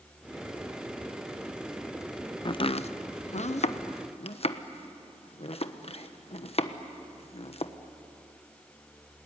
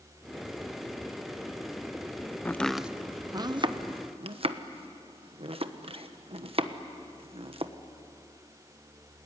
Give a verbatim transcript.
(no speech)